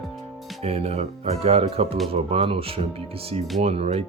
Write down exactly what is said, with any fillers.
And uh, I got a couple of Habano shrimp. You can see one right